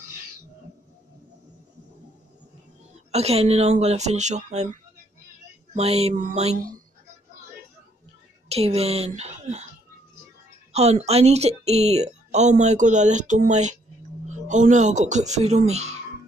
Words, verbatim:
Okay, and then I'm gonna finish off my my mine cave-in. Hon, I need to eat. Oh my god, I left all my. Oh no, I got cooked food on me.